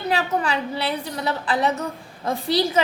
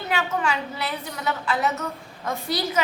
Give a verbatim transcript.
मैं आपको मार्जिनलाइज्ड मतलब अलग फील कर